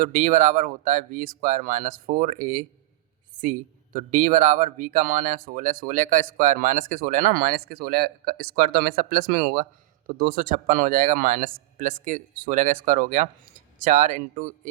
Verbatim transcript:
तो डी बराबर होता है वी स्क्वायर माइनस फोर ए सी। तो डी बराबर वी का मान है सोलह, सोलह का स्क्वायर माइनस के सोलह ना, माइनस के सोलह का स्क्वायर तो हमेशा प्लस में होगा, तो दो सौ छप्पन हो जाएगा, माइनस प्लस के सोलह का स्क्वायर हो गया चार इंटू